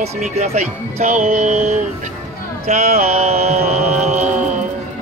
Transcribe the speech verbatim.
お楽しみください。チャオチャオ。